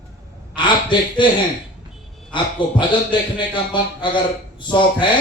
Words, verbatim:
आप देखते हैं, आपको भजन देखने का मन अगर शौक है